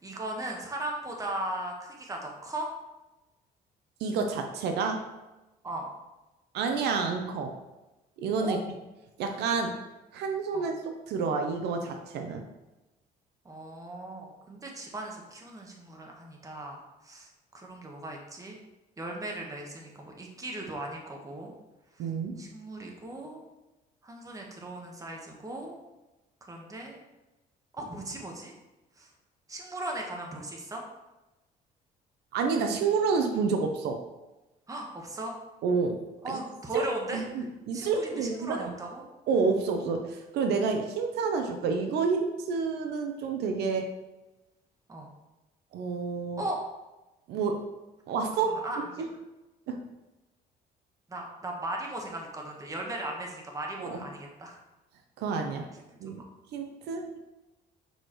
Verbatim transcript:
이거는 사람보다 크기가 더 커? 이거 자체가? 어. 아니야, 안 커. 이거는 약간 한 손에 쏙 들어와, 이거 자체는. 어, 근데 집안에서 키우는 식물은 아니다. 그런 게 뭐가 있지? 열매를 맺으니까 뭐 이끼류도 아닐 거고, 음. 식물이고, 한 손에 들어오는 사이즈고, 그런데, 어, 뭐지, 뭐지? 식물원에 가면 볼 수 있어? 아니, 나 식물원에서 본 적 없어. 헉, 없어? 어. 어, 더 어려운데? 있을 수도 식물원에 없다고? 어, 없어, 없어. 그리고 내가 힌트 하나 줄까? 이거 힌트는 좀 되게, 어. 어. 어? 뭐, 왔어? 아, 나, 나 마리모 생각했거든. 근데 열매를 안 맺으니까 마리모는 아니겠다. 그거 아니야. 힌트?